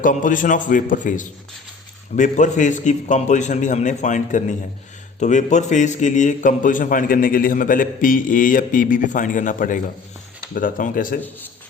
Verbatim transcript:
Composition of vapour phase, vapour phase की composition भी हमने फाइंड करनी है। तो वेपर फेज के लिए कंपोजिशन फाइंड करने के लिए हमें पहले पी ए या पी बी भी फाइंड करना पड़ेगा। बताता हूँ कैसे।